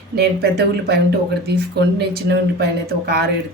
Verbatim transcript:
నేను పెద్ద ఉల్లిపాయ ఉంటే ఒకటి తీసుకోండి, నేను చిన్న ఉల్లిపాయలు అయితే ఒక ఆరు ఏడు